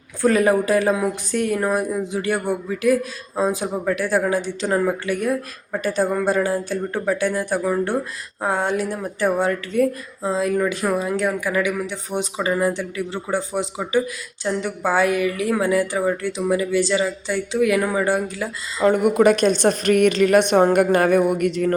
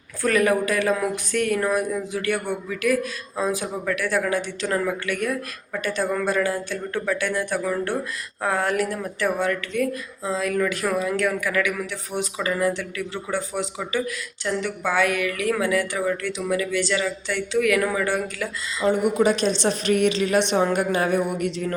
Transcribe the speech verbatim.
Full ಎಲ್ಲ ಊಟ ಎಲ್ಲ ಮುಗಿಸಿ ಇನ್ನೂ ದುಡಿಯೋಗೆ ಹೋಗ್ಬಿಟ್ಟು ಒಂದು ಸ್ವಲ್ಪ ಬಟ್ಟೆ ತಗೊಳೋದಿತ್ತು ನನ್ನ ಮಕ್ಕಳಿಗೆ. ಬಟ್ಟೆ ತೊಗೊಂಬರೋಣ ಅಂತೇಳ್ಬಿಟ್ಟು ಬಟ್ಟೆನ ತಗೊಂಡು ಅಲ್ಲಿಂದ ಮತ್ತೆ ಹೊರಟ್ವಿ. ಇಲ್ಲಿ ನೋಡಿ ಹಂಗೆ ಒಂದು ಕನ್ನಡಿ ಮುಂದೆ ಫೋಸ್ ಕೊಡೋಣ ಅಂತೇಳ್ಬಿಟ್ಟು ಇಬ್ಬರು ಕೂಡ ಫೋಸ್ ಕೊಟ್ಟು ಚಂದಕ್ಕೆ ಬಾಯಿ ಹೇಳಿ ಮನೆ ಹತ್ರ ಹೊರಟ್ವಿ. ತುಂಬಾ ಬೇಜಾರಾಗ್ತಾಯಿತ್ತು, ಏನೂ ಮಾಡೋಂಗಿಲ್ಲ. ಅವಳಿಗೂ ಕೂಡ ಕೆಲಸ ಫ್ರೀ ಇರಲಿಲ್ಲ, ಸೊ ಹಂಗಾಗಿ ನಾವೇ ಹೋಗಿದ್ವಿ.